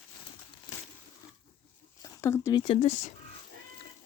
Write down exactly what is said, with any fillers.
Так, дивіться, десь